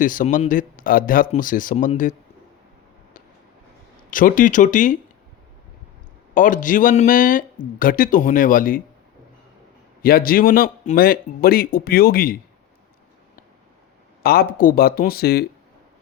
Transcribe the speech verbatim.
से संबंधित, आध्यात्म से संबंधित छोटी छोटी और जीवन में घटित होने वाली या जीवन में बड़ी उपयोगी आपको बातों से